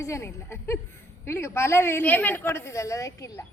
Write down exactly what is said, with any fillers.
ಇಲ್ಲ ಇವಳಿಗೆ ಫಲವೇ ಪೇಮೆಂಟ್ ಕೊಡುದಿಲ್ಲ ಅದಕ್ಕಿಲ್ಲ